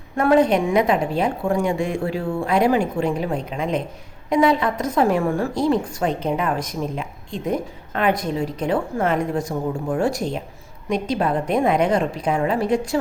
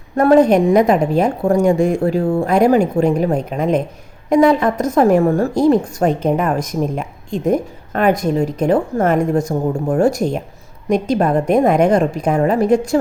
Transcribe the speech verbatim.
നമ്മൾ ഹെന്ന തടവിയാൽ കുറഞ്ഞത് ഒരു അരമണിക്കൂറെങ്കിലും വയ്ക്കണം അല്ലേ? എന്നാൽ അത്ര സമയമൊന്നും ഈ മിക്സ് വയ്ക്കേണ്ട ആവശ്യമില്ല. ഇത് ആഴ്ചയിൽ ഒരിക്കലോ നാല് ദിവസം കൂടുമ്പോഴോ ചെയ്യാം. നെറ്റി ഭാഗത്തെ നര കറുപ്പിക്കാനുള്ള മികച്ച